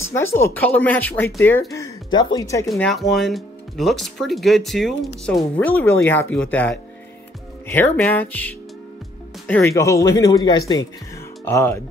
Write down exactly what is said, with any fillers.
Nice little color match right there. Definitely taking that one. Looks pretty good too. So really, really happy with that. Hair match. There we go. Let me know what you guys think. Uh,